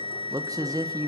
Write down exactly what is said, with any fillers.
Looks as if you